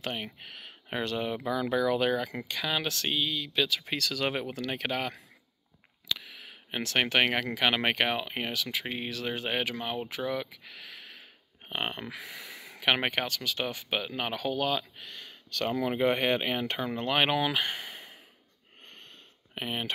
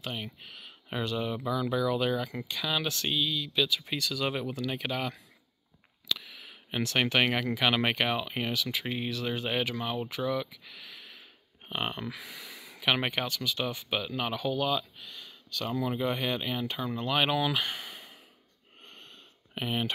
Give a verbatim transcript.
thing. There's a burn barrel there. I can kind of see bits or pieces of it with the naked eye. And same thing, I can kind of make out, you know, some trees. There's the edge of my old truck. Um, kind of make out some stuff, but not a whole lot. So I'm going to go ahead and turn the light on. And